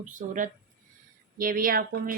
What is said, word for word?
खूबसूरत ये भी आपको मिल